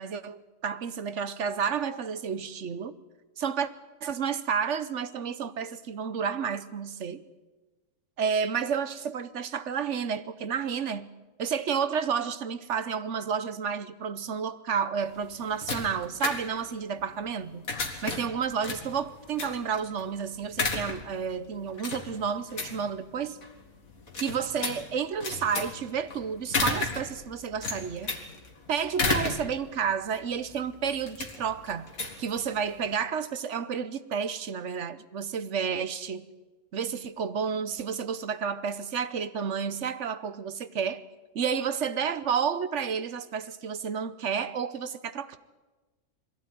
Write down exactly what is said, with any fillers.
Mas eu tava pensando aqui, eu acho que a Zara vai fazer seu estilo. São peças mais caras, mas também são peças que vão durar mais com você. É, mas eu acho que você pode testar pela Renner, porque na Renner, eu sei que tem outras lojas também que fazem algumas lojas mais de produção local, é, produção nacional, sabe? Não assim de departamento. Mas tem algumas lojas que eu vou tentar lembrar os nomes, assim. Eu sei que tem, é, tem alguns outros nomes, eu te mando depois. Que você entra no site, vê tudo, escolhe as peças que você gostaria, pede para receber em casa e eles têm um período de troca que você vai pegar aquelas pessoas, é um período de teste, na verdade. Você veste, vê se ficou bom, se você gostou daquela peça, se é aquele tamanho, se é aquela cor que você quer, e aí você devolve para eles as peças que você não quer ou que você quer trocar.